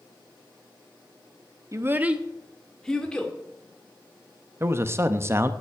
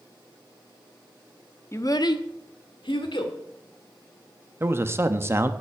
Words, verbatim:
You ready? Here we go. There was a sudden sound